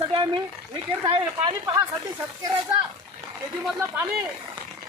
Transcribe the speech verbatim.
आम्ही हे करत आहे. पाणी पहा सध्या शेतकऱ्याचा शेतीमधलं पाणी